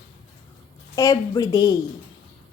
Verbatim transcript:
every day.